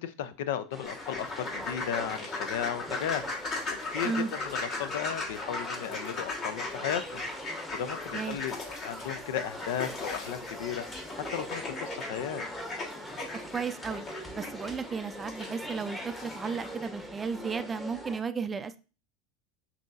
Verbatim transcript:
تفتح كده قدّام الأطفال أفكار جديدة عن الشجاعة والنجاح، كتير إمم. جدًا من الأطفال بقى بيحاولوا إنهم يقلدوا أطفالهم في حياتهم، وده ممكن يخلّي ماشي. عندهم كده أهداف أو أحلام كبيرة حتى لو كانت القصة خيال. طب كويس أوي، بس باقول لك إيه، أنا ساعات باحس لو الطفل اتعلّق كده بالخيال زيادة ممكن يواجه للأسف